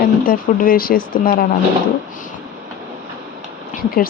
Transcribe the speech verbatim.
ఎంత food waste చేస్తున్నారని అనద్దు. ఇక్కడ